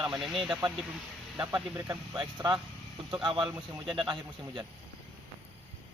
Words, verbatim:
Tanaman ini dapat di, dapat diberikan pupuk ekstra untuk awal musim hujan dan akhir musim hujan.